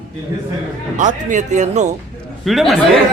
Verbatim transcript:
ಆತ್ಮೀಯತೆಯನ್ನು